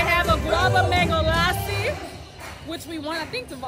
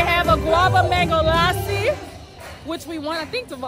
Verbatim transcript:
They have a guava mango lassi, which we want, I think, to